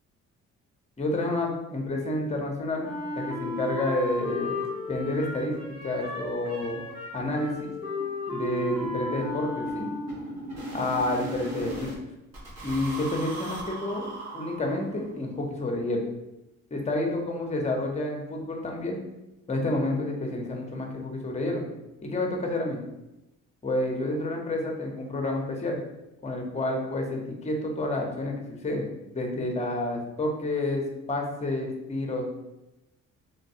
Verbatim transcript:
Y otra es una empresa internacional, la que se encarga de vender estadísticas o análisis de diferentes deportes, ¿sí? A diferentes equipos. Y se especializa más que todo únicamente en hockey sobre hielo. Se está viendo cómo se desarrolla en fútbol también, pero en este momento se especializa mucho más que en hockey sobre hielo. ¿Y qué me toca hacer a mí? Pues yo dentro de la empresa tengo un programa especial con el cual pues etiqueto todas las acciones que suceden, desde las toques, pases, tiros,